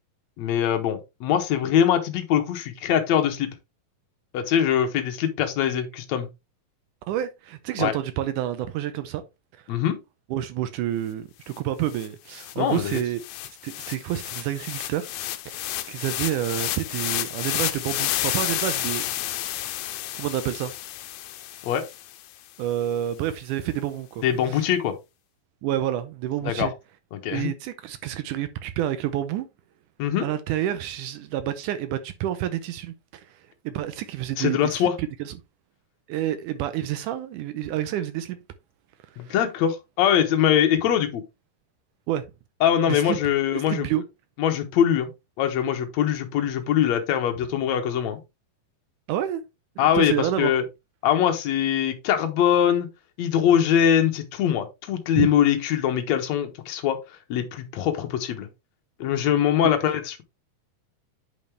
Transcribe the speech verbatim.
Mais euh, bon, moi c'est vraiment atypique pour le coup, je suis créateur de slips. Euh, tu sais, je fais des slips personnalisés, custom. Ah ouais? Tu sais que j'ai Ouais. entendu parler d'un d'un projet comme ça. Mhm. Bon, je, bon, je te, je te coupe un peu, mais en gros, Non, t'inquiète. c'est c'était c'était quoi? C'était des agriculteurs qui avaient euh, fait des, un élevage de bambou. Enfin, pas un élevage, mais comment on appelle ça? Ouais. Euh, bref, ils avaient fait des bambous, quoi. Des bamboutiers, quoi. Ouais, voilà, des bamboutiers. D'accord. Ok. Et tu sais, que- qu'est-ce que tu récupères avec le bambou? À Mhm. l'intérieur, ch- la matière, et bah, tu peux en faire des tissus. Et bah, tu sais qu'ils faisaient C'est des, de la des slips et soie. des caleçons. Et, et bah, ils faisaient ça, ils- avec ça, ils faisaient des slips. D'accord. Ah ouais, c'est- mais écolo du coup. Ouais, Ah non, des mais moi slips, je, des moi je, slips bio. moi je pollue. Hein. Moi je, moi je pollue, je pollue, je pollue. La Terre va bientôt mourir à cause de moi. Hein. Ah ouais? Ah Toi, oui, c'est parce rien à voir. que, à moi c'est carbone, hydrogène, c'est tout moi. Toutes les molécules dans mes caleçons pour qu'ils soient les plus propres possibles. Je, moi, la Mais, planète.